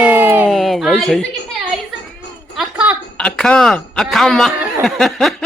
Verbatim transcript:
ਬਾਈ ਸਹੀ। ਅੱਖਾਂ ਅੱਖਾਂ ਅੱਖਾਂ